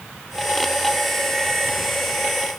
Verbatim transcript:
(no speech)